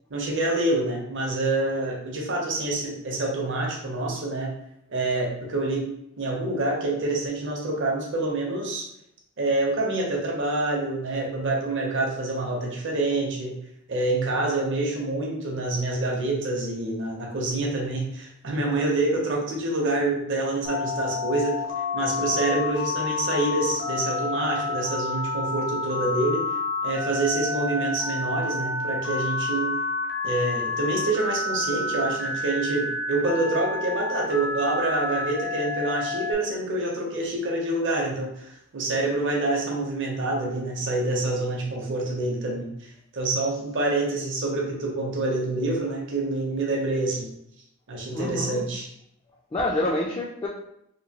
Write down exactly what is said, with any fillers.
Não cheguei a lê-lo, né? Mas, uh, de fato, assim, esse, esse automático nosso, né? É, porque eu li em algum lugar que é interessante nós trocarmos pelo menos é, o caminho até o trabalho, né? Quando vai para o mercado fazer uma rota diferente. É, em casa eu mexo muito nas minhas gavetas e na, na cozinha também. A minha mãe odeia que eu troco tudo de lugar, daí ela não sabe onde está as coisas. Mas para o cérebro justamente sair desse, desse automático, dessa zona de conforto toda dele, é, fazer esses movimentos menores, né? Para que a gente é, também esteja mais consciente, eu acho, né? Porque a gente, eu quando eu troco aqui é batata, eu, eu abro a gaveta querendo pegar uma xícara, sendo que eu já troquei a xícara de lugar, então o cérebro vai dar essa movimentada ali, né? Sair dessa zona de conforto dele também. Então, só um parêntese sobre o que tu contou ali do livro, né? Que eu me, me lembrei, assim, acho Uhum. interessante. Não, geralmente eu